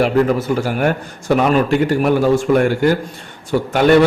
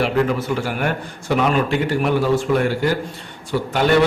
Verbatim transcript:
அப்படின்ற மாதிரி சொல்லியிருக்காங்க. ஸோ நானூறு டிக்கெட்டுக்கு மேலே வந்து ஹவுஸ்ஃபுல்லாக இருக்குது. ஸோ தலைவர்